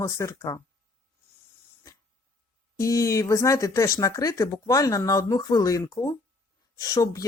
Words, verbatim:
сирка. І, ви знаєте, теж накрити буквально на одну хвилинку, щоб